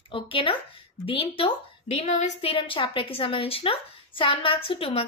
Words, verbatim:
ఓకేనా? దీంతో D movies theorem chapter కి సంబంధించిన సెవెన్ మార్క్స్ టూ మార్క్స్